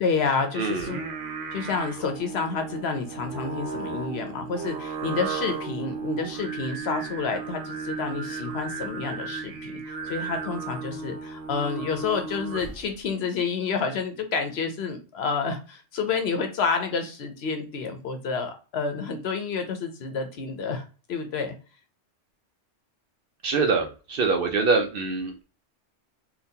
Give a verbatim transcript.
对呀，就是说嗯。就像手机上它知道你常常听什么音乐嘛，或是你的视频你的视频刷出来，它就知道你喜欢什么样的视频。所以它通常就是，呃，有时候就是去听这些音乐，好像就感觉是呃，除非你会抓那个时间点，否则，呃，很多音乐都是值得听的，对不对？是的，是的，我觉得，嗯